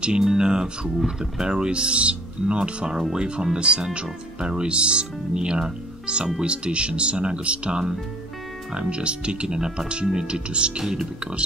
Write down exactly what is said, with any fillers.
Eating uh, food. The Paris, not far away from the center of Paris, near subway station Saint Augustin. I'm just taking an opportunity to skate because